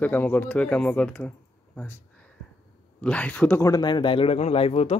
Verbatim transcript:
काम करथुवे काम करथुवे बस लाइफ हो तो कोड नाही ना डायलॉग कोण लाइफ हो तो